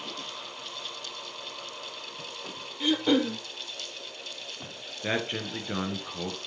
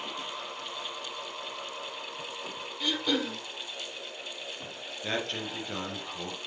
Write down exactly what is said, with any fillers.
That gently done cold